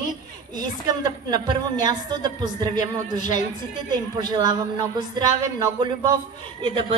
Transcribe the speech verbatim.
И искам да, на първо място да поздравя младоженците, да им пожелавам много здраве, много любов и да бъдат